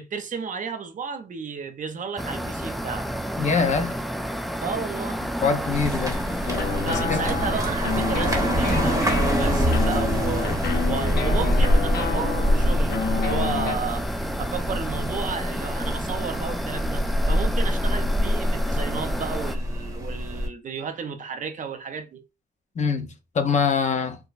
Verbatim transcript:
بترسمه عليها بصباعك بي... بيظهر لك على البي سي بتاعك. ياه اه والله حوار كبير ده. من ساعتها بقى انا حبيت الرسم وارسم بقى والموضوع كان تطور في الشغل، هو اكبر الموضوع انا بصور بقى والكلام ده، فممكن اشتغل فيه في الديزاينات بقى وال... والفيديوهات المتحركه والحاجات دي. امم طب ما